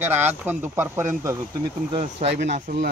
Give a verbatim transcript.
आज पण दुपारपर्यंत तुम्ही तुमचं सोयाबीन असेल